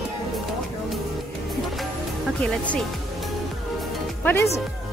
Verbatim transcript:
Okay, let's see. What is it?